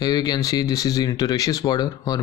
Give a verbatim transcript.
Here you can see this is the interosseous border or